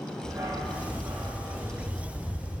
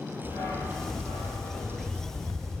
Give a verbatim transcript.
(no speech)